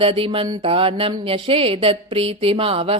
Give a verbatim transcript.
तदिमन्तानं न्यषेदत् प्रीतिमावहति